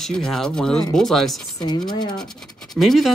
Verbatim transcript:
you have one of those bullseyes. Same layout. Maybe that's